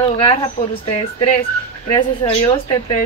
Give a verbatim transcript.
Garra por ustedes tres. Gracias a Dios, Tepe